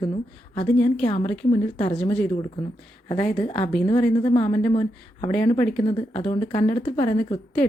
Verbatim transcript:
അത് ഞാൻ ക്യാമറയ്ക്ക് മുന്നിൽ തർജ്ജമ ചെയ്തു കൊടുക്കുന്നു. അതായത് അബി എന്ന് പറയുന്നത് മാമൻ്റെ മോൻ, അവിടെയാണ് പഠിക്കുന്നത്. അതുകൊണ്ട് കന്നഡത്തിൽ പറയുന്നത് കൃത്യമായിട്ട്